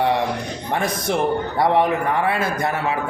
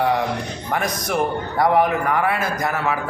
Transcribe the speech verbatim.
ಮನಸ್ಸು ಯಾವಾಗಲೂ ನಾರಾಯಣ ಧ್ಯಾನ ಮಾಡ್ತಾ